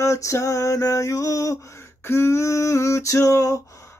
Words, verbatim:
않아요. 그저